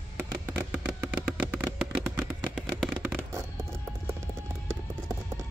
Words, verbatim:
(no speech)